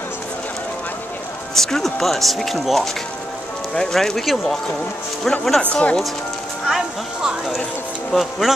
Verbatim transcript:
Screw the bus. We can walk. Right, right? We can walk home. We're not. We're not cold. I'm hot. Oh, yeah. Well, we're not.